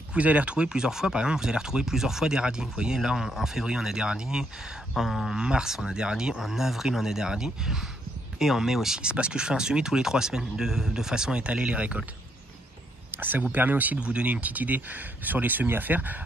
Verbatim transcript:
Vous allez retrouver plusieurs fois, par exemple, vous allez retrouver plusieurs fois des radis. Vous voyez, là, en, en février, on a des radis. En mars, on a des radis. En avril, on a des radis. Et en mai aussi. C'est parce que je fais un semis tous les trois semaines, de, de façon à étaler les récoltes. Ça vous permet aussi de vous donner une petite idée sur les semis à faire.